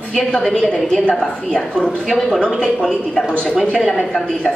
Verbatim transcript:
Cientos de miles de viviendas vacías, corrupción económica y política, consecuencia de la mercantilización